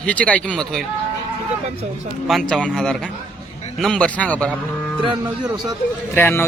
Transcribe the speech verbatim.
हिची काय किंमत होईल? पंचावन्न हजार का? नंबर सांगा बरं आपला. त्र्याण्णव झिरो सात त्र्याण्णव